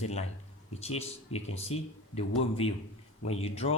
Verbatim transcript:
line, which is you can see the worm view. When you draw